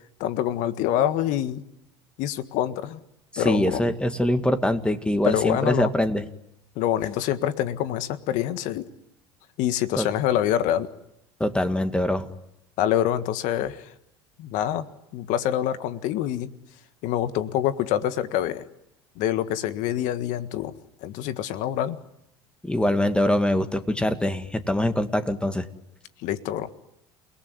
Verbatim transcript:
tanto como altibajos y, y sus contras. Sí, eso, es- Pero, eso es lo importante, que igual pero bueno, siempre se lo, aprende. lo bonito siempre es tener como esa experiencia y, y situaciones To- de la vida real. Totalmente, bro. Dale, bro, entonces, nada, un placer hablar contigo y, y me gustó un poco escucharte acerca de, de lo que se vive día a día en tu, en tu situación laboral. Igualmente, bro, me gustó escucharte. Estamos en contacto entonces. Listo, bro.